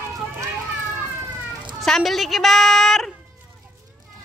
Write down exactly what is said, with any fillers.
Sambil dikibar.